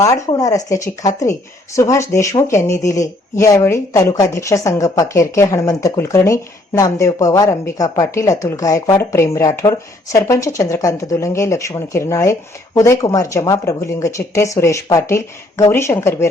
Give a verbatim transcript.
वाढ होणार असल्याची खात्री सुभाष देशमुख यांनी दिली। यावेळी तालुकाध्यक्ष संगप्पा केरके, हनुमंत कुलकर्णी, नामदेव पवार, अंबिका पाटील, अतुल गायकवाड, प्रेम राठोड, सरपंच चंद्रकांत दुलंगे, लक्ष्मण किरनाळे, उदयकुमार जमा, प्रभुलिंग चिट्टे, सुरेश पाटील, गौरीशंकर